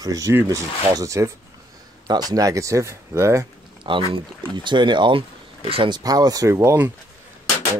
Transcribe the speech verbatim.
presume this is positive, that's negative there, and you turn it on, it sends power through one, and